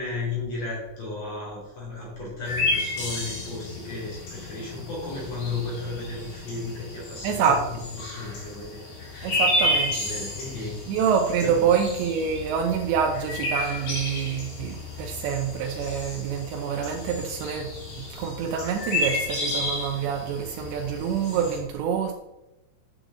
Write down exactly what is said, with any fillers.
indiretto a far a portare le persone nei posti che si preferisce, un po' come quando vuoi far vedere un film che ti appassiona, Esatto, quindi ti possono farlo vedere. Va esattamente. bene, quindi Io credo ehm, poi che ogni viaggio ci cambi per sempre, cioè diventiamo veramente persone completamente diverse al ritorno da un viaggio, che sia un viaggio lungo, avventuroso